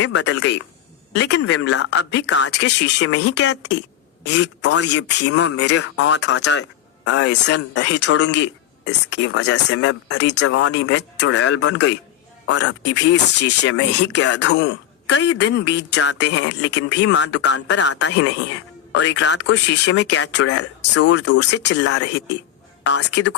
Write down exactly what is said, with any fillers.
बदल गई, लेकिन विमला अब भी कांच के शीशे में ही कैद थी। एक बार ये भीमा मेरे हाथ आ जाए, ऐसा नहीं छोड़ूंगी। इसकी वजह से मैं भरी जवानी में चुड़ैल बन गई और अभी भी इस शीशे में ही कैद हूँ। कई दिन बीत जाते हैं, लेकिन भीमा दुकान पर आता ही नहीं है और एक रात को शीशे में कैद चुड़ैल जोर जोर से चिल्ला रही थी। पास की दुकान